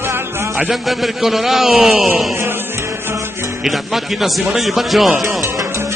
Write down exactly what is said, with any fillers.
allá en Denver, Colorado. Y las máquinas, Simón y Pancho.